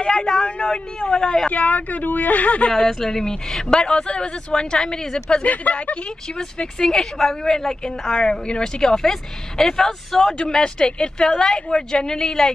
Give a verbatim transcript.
यार डाउनलोड नहीं हो रहा है, क्या करूँ यार। Yeah, that's literally me. But also there was this one time मेरी zip फंस गई थी बैग की. She was fixing it while we were in, like in our university office, and it felt so domestic. It felt like we're generally like